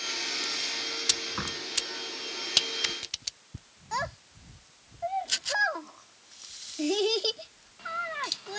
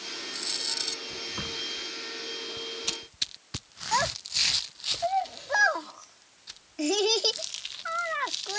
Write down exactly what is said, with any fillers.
Oh,